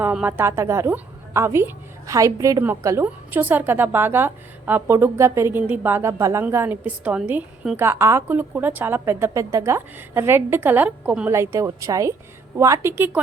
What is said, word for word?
మా తాతగారు. అవి హైబ్రిడ్ మొక్కలు చూసారు కదా, బాగా పొడుగ్గా పెరిగింది, బాగా బలంగా అనిపిస్తోంది. ఇంకా ఆకులు కూడా చాలా పెద్ద పెద్దగా రెడ్ కలర్ కొమ్ములు అయితే వచ్చాయి. వాటికి